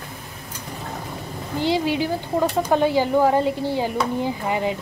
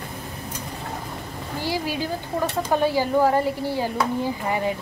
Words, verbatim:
ये वीडियो में थोड़ा सा कलर येलो आ रहा है, लेकिन ये येलो नहीं है, है रेड